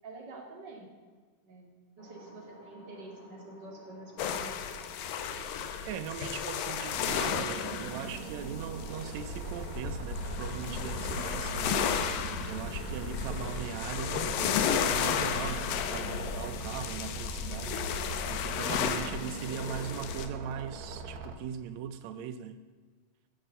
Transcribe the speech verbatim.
é legal também. Né? Não sei se você tem interesse nessas duas coisas. É, realmente faz sentido. Eu acho que ali não, não sei se compensa, né? Porque provavelmente deve ser mais. Eu acho que ali para balneário, para o carro na velocidade, provavelmente ali seria mais uma coisa mais, tipo, quinze minutos talvez, né?